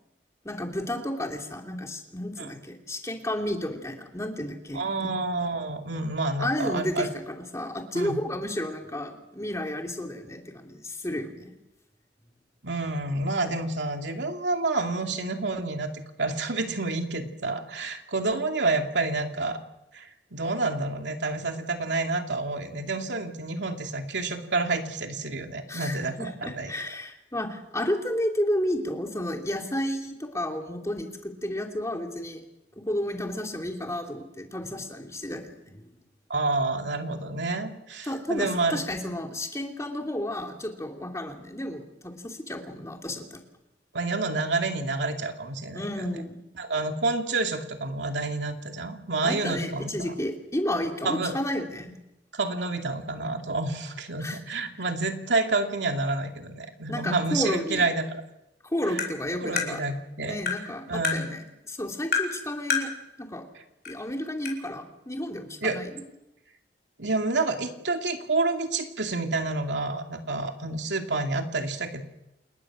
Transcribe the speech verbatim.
なんか豚とかでさ、なんかし、なんつうんだっけ、試験管ミートみたいな、なんていうんだっけ、ああ、うん、まあなんああいうのかも出てきたからさ、あっちの方がむしろなんか未来ありそうだよねって感じするよね。うん、まあでもさ、自分がまあもう死ぬ方になってくから食べてもいいけどさ、子供にはやっぱりなんか、どうなんだろうね、食べさせたくないなとは思うよね。でもそういうのって日本ってさ、給食から入ってきたりするよね。なぜだかわかんないけど。まあ、アルタネイティブミート、その野菜とかを元に作ってるやつは別に子供に食べさせてもいいかなと思って食べさせたりしてたけどね。ああ、なるほどね。た、ただでもあ確かにその試験管の方はちょっとわからんね。でも食べさせちゃうかもな、私だったら。まあ、世の流れに流れちゃうかもしれうないけどね。ん。なんかあの昆虫食とかも話題になったじゃん。まあ、ああいうのとあったね、かもさ、一時期。今はいいかも聞か株、ないよね。株伸びたのかなとは思うけどね。まあ絶対買う気にはならないけどね。なんかまあコオ虫がロギ、嫌いだから。コオロギとかよくなんか、黒木だっね、け。なんかあったよね。そう、最近聞かないね。なんか、アメリカにいるから、日本でも聞いや、かない。いや、なんか一時コオロギチップスみたいなのが、なんかあのスーパーにあったりしたけど、